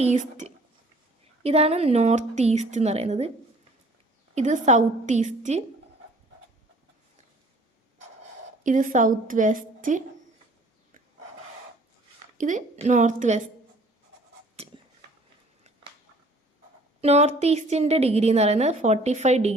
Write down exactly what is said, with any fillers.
East, ഇതാണ് north east എന്ന് പറയുന്നത്. ഇത് സൗത്ത് ഈസ്റ്റ്, ഇത് സൗത്ത് വെസ്റ്റ്, ഇത് നോർത്ത് വെസ്റ്റ്. നോർത്ത് ഈസ്റ്റിൻ്റെ ഡിഗ്രി എന്ന് പറയുന്നത് ഫോർട്ടി ഫൈവ് ഡിഗ്രി